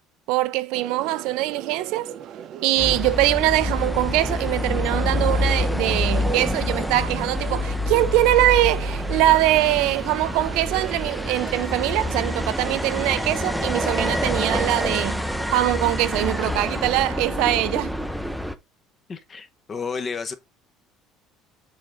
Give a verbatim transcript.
porque fuimos a hacer unas diligencias y yo pedí una de jamón con queso y me terminaron dando una de, de queso y yo me estaba quejando tipo, ¿quién tiene la de, la de jamón con queso entre mi, entre mi familia? O sea, mi papá también tenía una de queso y mi sobrina tenía la de jamón con queso y me provocaba quitarle esa a ella. Oh, le vas